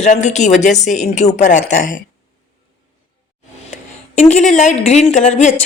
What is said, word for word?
रंग की वजह से इनके ऊपर आता है। इनके लिए लाइट ग्रीन कलर भी अच्छा